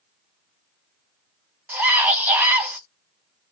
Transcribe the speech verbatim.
Serious?